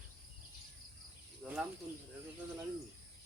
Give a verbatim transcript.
জলাম কোন ধরে রোদে জলাবি